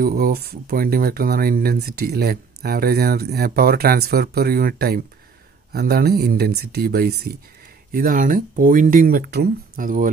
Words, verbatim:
Of Poynting vector എന്ന് പറഞ്ഞാൽ intensity അല്ലേ, average power transfer per unit time, എന്താണ് ഇൻറ്റൻസിറ്റി ബൈ സി. ഇതാണ് പോയിന്റിംഗ് വെക്ടറും അതുപോലെ